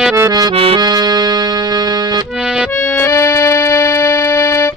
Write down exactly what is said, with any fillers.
(no speech)